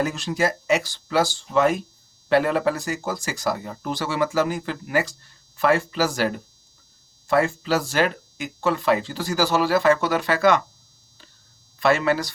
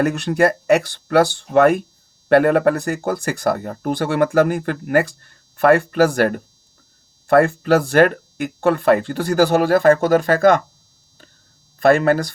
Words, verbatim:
पहले क्वेश्चन क्या है, एक्स प्लस वाई, पहले वाला पहले से इक्वल सिक्स आ गया, टू से कोई मतलब नहीं। फिर next five plus Z, five plus Z equal five, ये तो सीधा सॉल्व हो जाएगा। फाइव को उधर फेंका, फाइव माइनस